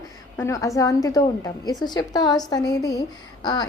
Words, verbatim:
మనం అశాంతితో ఉంటాం. ఈ సుషుప్త అవస్థ అనేది